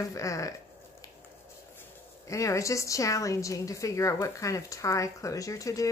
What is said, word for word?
Uh, you know, it's just challenging to figure out what kind of tie closure to do.